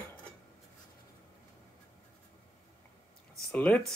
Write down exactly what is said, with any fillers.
That's the lid.